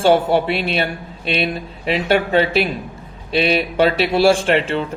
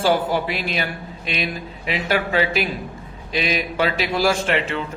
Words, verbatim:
of opinion in interpreting a particular statute